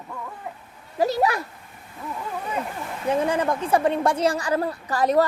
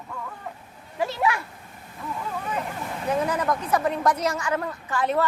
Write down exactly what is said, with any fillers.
Dali na. Yang una na ba kisa baning badiyang aramang kaaliwa.